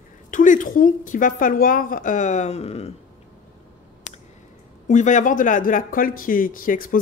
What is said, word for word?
tous les trous qu'il va falloir, euh, où il va y avoir de la, de la colle qui est, qui est exposée.